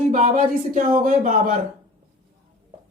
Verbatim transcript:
बाबा जी से क्या हो गए बाबर,